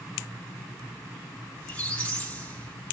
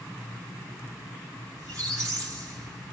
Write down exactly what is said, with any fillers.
(no speech)